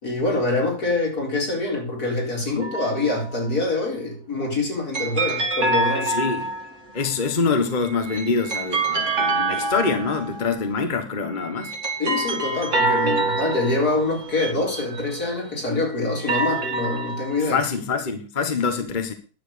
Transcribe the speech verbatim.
Y bueno, veremos qué, con qué se viene, porque el G T A cinco todavía, hasta el día de hoy, muchísima gente lo juega por el online. Sí, es, es uno de los juegos más vendidos al- a- en la historia, ¿no? Detrás del Minecraft, creo, nada más. Sí, sí, total, porque ajá, ya lleva unos, ¿qué? doce, trece años que salió, cuidado si no más, no, no tengo idea. Fácil, fácil, fácil doce trece.